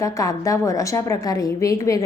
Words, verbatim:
त्या कागदावर अशा प्रकारे वेगवेगळ्या